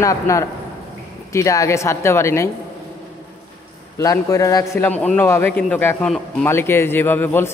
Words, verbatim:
আপনার টিটা আগে ছাড়তে পারি নাই, প্ল্যান করে রাখছিলাম অন্যভাবে, কিন্তু এখন মালিকে যেভাবে বলছে